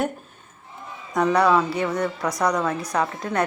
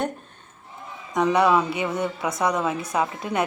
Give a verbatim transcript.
நல்லா அங்கேயே வந்து பிரசாதம் வாங்கி சாப்பிட்டுட்டு